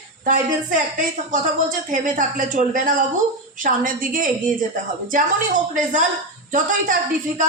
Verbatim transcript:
তাই দিন সে একটাই কথা বলছে, থেমে থাকলে চলবে না বাবু, সামনের দিকে এগিয়ে যেতে হবে। যেমনই হোক রেজাল্ট, যতই তার ডিফিকাল্ট